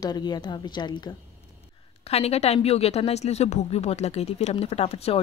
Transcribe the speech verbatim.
उतर गया था बेचारी का। खाने का टाइम भी हो गया था ना, इसलिए उसे भूख भी बहुत लग गई थी। फिर हमने फटाफट से